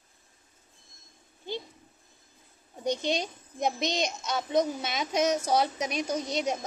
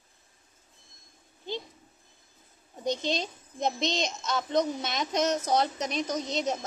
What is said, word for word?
ठीक। देखिए जब भी आप लोग मैथ सॉल्व करें तो ये